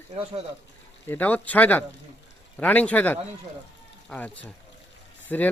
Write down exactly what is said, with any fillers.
এটা ছয় দাঁত, এটাও ছয় দাঁত, রানিং ছয় দাঁত। আচ্ছা।